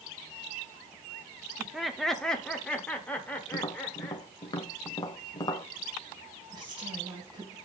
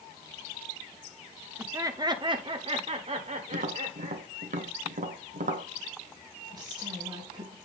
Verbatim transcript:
Still like it.